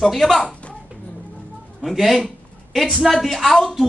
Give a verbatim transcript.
talking about. Okay? It's not the outward